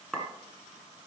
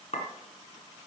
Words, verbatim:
(no speech)